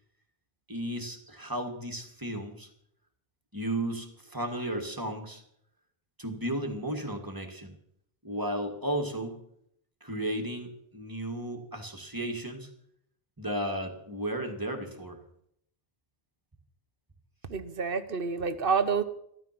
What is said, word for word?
is how these films use familiar songs to build emotional connection while also creating new associations that weren't there before. Exactly. Like all those